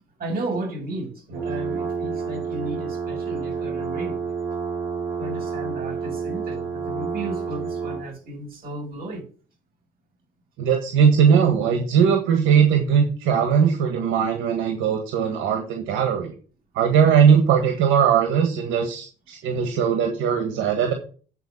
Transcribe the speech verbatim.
I know what you mean. Sometimes it feels like you need a special decoder brain to understand the artist's intent. But the reviews for this one has been so glowing. That's good to know. I do appreciate a good challenge for the mind when I go to an art gallery. Are there any particular artists in this in the show that you're excited